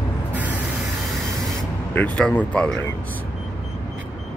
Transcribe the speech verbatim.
Están muy padres.